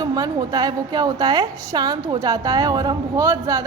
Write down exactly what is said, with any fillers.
जो मन होता है वो क्या होता है, शांत हो जाता है और हम बहुत ज़्यादा